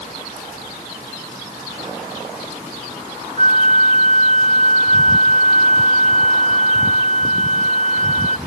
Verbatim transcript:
(no speech)